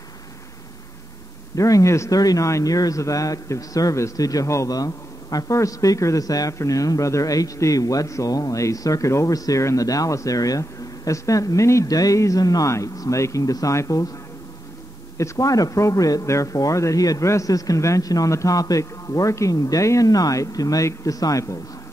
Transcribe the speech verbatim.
During his thirty-nine years of active service to Jehovah, our first speaker this afternoon, Brother H D Wetzel, a circuit overseer in the Dallas area, has spent many days and nights making disciples. It's quite appropriate, therefore, that he address this convention on the topic, working day and night to make disciples.